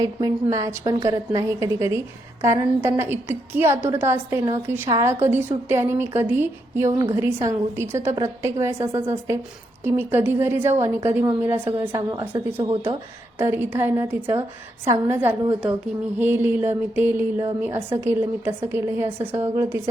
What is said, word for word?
Excitement match पण करत नाही कधी कधी, कारण त्यांना इतकी आतुरता असते ना की शाळा कधी सुटते आणि मी कधी येऊन घरी सांगू. तिचं तर प्रत्येक वेळेस असंच असते की मी कधी घरी जाऊ आणि कधी मम्मीला सगळं सांगू, असं तिचं होतं. तर इथं आहे ना तिचं सांगणं चालू होतं की मी हे लिहिलं, मी ते लिहिलं, मी असं केलं, मी तसं केलं, हे असं सगळं तिचं